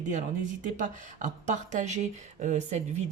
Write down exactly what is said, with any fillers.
Alors n'hésitez pas à partager euh, cette vidéo